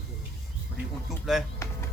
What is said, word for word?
พอดีอุดจุบเลย